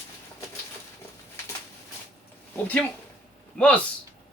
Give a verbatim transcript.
옵티머스